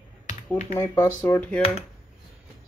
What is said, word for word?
put my password here.